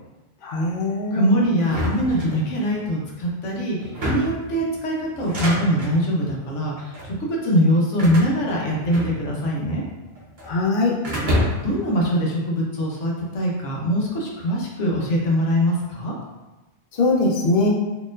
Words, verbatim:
曇りや雨の日だけライトを使ったり、日によって使い方を変えても大丈夫だから、植物の様子を見ながらやってみてくださいね。はい。どんな場所で植物を育てたいか、もう少し詳しく教えてもらえますか？そうですね。